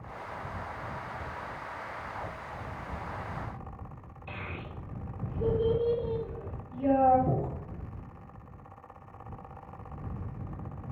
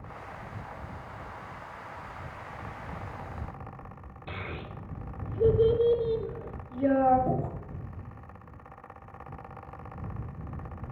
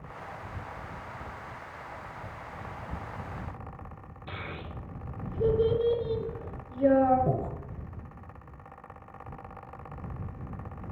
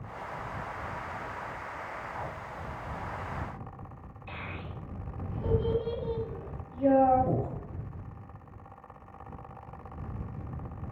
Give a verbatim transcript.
Ya.